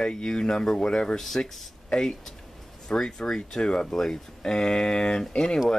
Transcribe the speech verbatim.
U number whatever six eight three three two, I believe. And anyway,